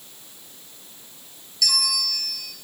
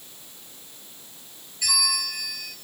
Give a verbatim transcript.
(no speech)